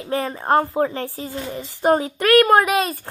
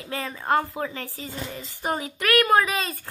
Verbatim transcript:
Man, on Fortnite season, there's only three more days.